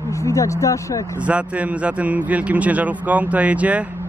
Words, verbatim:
Już widać daszek. Za tym, za tym wielkim ciężarówką, kto jedzie?